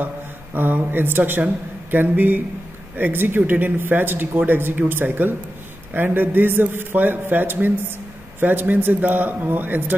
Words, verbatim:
uh, instruction can be executed in fetch, decode, execute cycle. And this uh, fetch means fetch means the uh, instruction